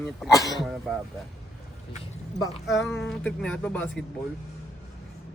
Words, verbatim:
Yung trip mo ano pa ba? Bak ang trip niya ito basketball.